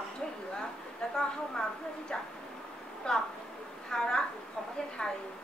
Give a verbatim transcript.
ช่วยเหลือแล้วก็เข้ามาเพื่อที่จะปรับภาระของประเทศไทย